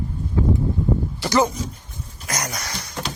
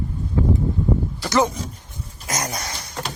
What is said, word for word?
Tatlo. Ayan.